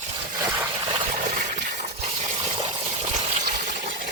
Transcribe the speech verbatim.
(no speech)